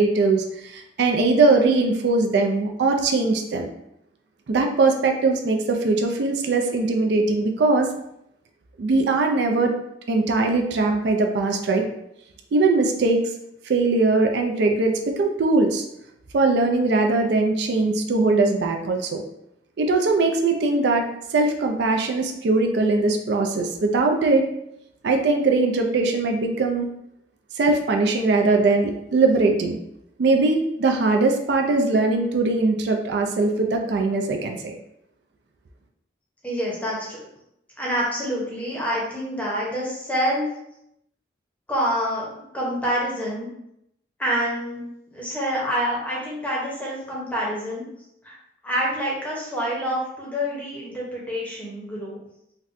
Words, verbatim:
narratives and either reinforce them or change them. That perspectives makes the future feels less intimidating because we are never entirely trapped by the past, right? Even mistakes, failure, and regrets become tools for learning rather than chains to hold us back, also. It also makes me think that self compassion is critical in this process. Without it, I think reinterpretation might become self punishing rather than liberating. Maybe the hardest part is learning to reinterrupt ourselves with the kindness, I can say. Yes, that's true. And absolutely, I think that the self co- comparison and so I, I think that the self comparison act like a soil off to the reinterpretation grow.